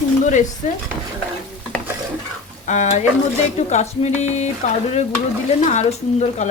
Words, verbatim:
সুন্দর এসছে। আর এর মধ্যে একটু কাশ্মীরি পাউডারের গুঁড়ো দিলে না আরও সুন্দর কালার